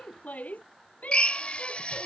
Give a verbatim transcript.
Play.